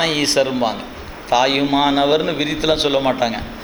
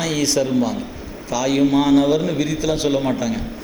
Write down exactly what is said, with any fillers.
ஈசரும்பாங்க. தாயுமானவர்னு விரித்துலாம் சொல்ல மாட்டாங்க.